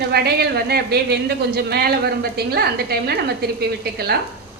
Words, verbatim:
இந்த வடைகள் வந்து அப்படியே வெந்து கொஞ்சம் மேலே வரும் பார்த்தீங்களா, அந்த டைமில் நம்ம திருப்பி விட்டுக்கலாம்.